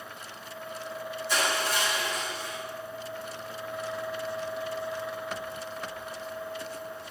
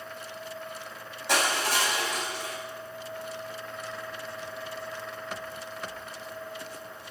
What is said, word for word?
(no speech)